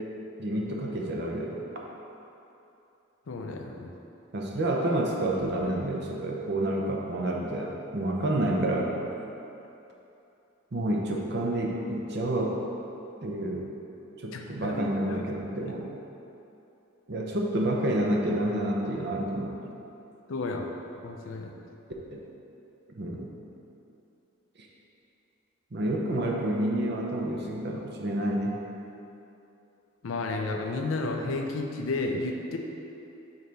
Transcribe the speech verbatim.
リミットかけちゃダメだよ。そうね。それは頭使うとダメなんだよ。そこでこうなるかこうなるみたいな。もうわかんないから、もう直感でいっちゃうわっていう、ちょっとバカにならなきゃなっても。いや、ちょっとバカにならなきゃダメだなっていうのはあると思う。どうや、間違いない。うん。まあ、よくも悪くも人間は頭良すぎたかもしれないね。まあね、なんかみんなの平均値で言って、